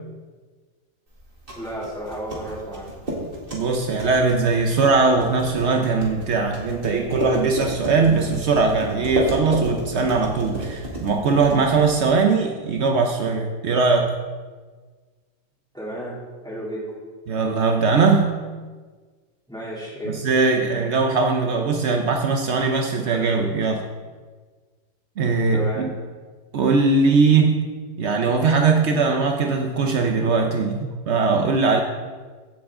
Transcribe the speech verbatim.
لا صراحة أول مرة أسمع عنه. بص، هي لعبة زي سرعة وفي نفس الوقت هي ممتعة. انت ايه، كل واحد بيسأل سؤال بس بسرعة كده، ايه يخلص وتسألنا على طول. ما كل واحد معاه خمس ثواني يجاوب على السؤال. ايه رأيك؟ تمام، حلو جدا. يلا هبدأ انا. ماشي بس ابدأ. جاوب، حاول نجاوب. بص يعني معاك خمس ثواني بس تجاوب. يلا. إيه، تمام. قول لي. يعني هو في حاجات كده انواع كده الكشري دلوقتي، فقول لي عليها.